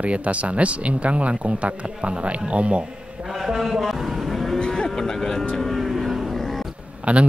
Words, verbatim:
varietas sanes ingkang langkung takat paneraing ama. Penanggalan Jawa. Anang